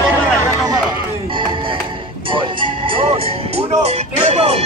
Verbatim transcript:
Dos, uno, tiempo.